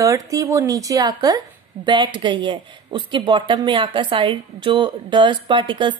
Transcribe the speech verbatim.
dirt थी वो नीचे आकर बैठ गई है, उसके बॉटम में आकर साइड जो डस्ट पार्टिकल्स